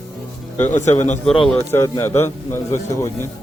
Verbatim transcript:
Оце ви назбирали, оце одне, да? За сьогодні?